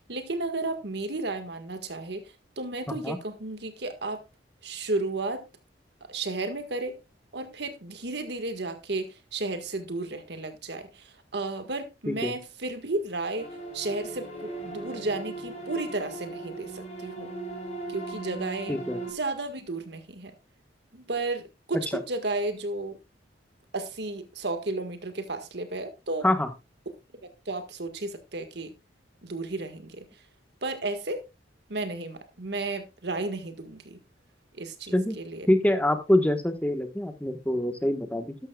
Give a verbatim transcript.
लेकिन अगर आप मेरी राय मानना चाहे तो मैं तो हाँ ये हाँ। कहूँगी कि आप शुरुआत शहर में करें और फिर धीरे धीरे जाके शहर से दूर रहने लग जाए। बट ठीक है। मैं फिर भी राय शहर से पू- दूर जाने की पूरी तरह से नहीं दे सकती हूँ, क्योंकि ठीक है। जगहें ज़्यादा भी दूर नहीं है। पर कुछ अच्छा। कुछ जगहें जो अस्सी सौ किलोमीटर के फासले पे है, तो हाँ हाँ। उस वक्त तो आप सोच ही सकते हैं कि दूर ही रहेंगे। पर ऐसे मैं नहीं मान मैं राय नहीं दूंगी इस चीज चलिए के लिए। ठीक है, आपको जैसा सही लगे आप मेरे को वैसा ही बता दीजिए।